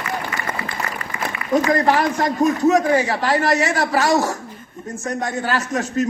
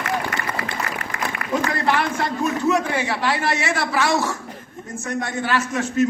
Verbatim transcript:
Unsere Bauern sind Kulturträger, beinahe jeder braucht, wenn sie in meine Trachtler spielen.